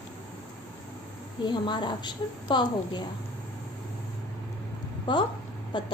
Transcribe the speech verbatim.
ये हमारा अक्षर प हो गया। प